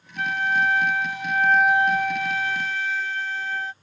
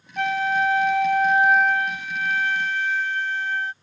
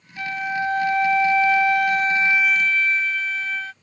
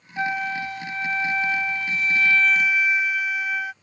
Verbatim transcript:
(no speech)